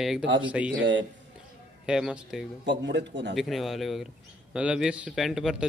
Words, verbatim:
एकदम सही है है मस्त एकदम, पगमुड़े को ना दिखने वाले वगैरह। मतलब इस पैंट पर तो